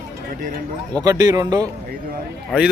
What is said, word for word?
ఒకటి రెండు ఐదు